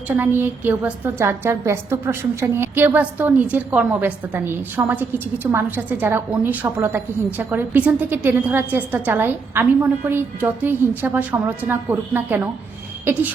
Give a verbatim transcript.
আলোচনা নিয়ে, কেউ ব্যস্ত যার যার ব্যস্ত প্রশংসা নিয়ে, কেউ ব্যস্ত নিজের কর্মব্যস্ততা নিয়ে। সমাজে কিছু কিছু মানুষ আছে যারা অন্যের সফলতাকে হিংসা করে, পিছন থেকে টেনে ধরার চেষ্টা চালায়। আমি মনে করি যতই হিংসা বা সমালোচনা করুক না কেন, এটি